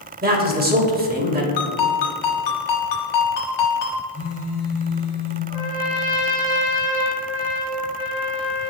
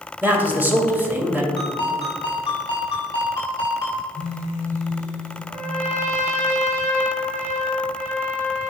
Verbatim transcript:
That is the sort of thing that...